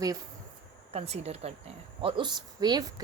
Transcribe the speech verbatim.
wave consider करते हैं और उस वेव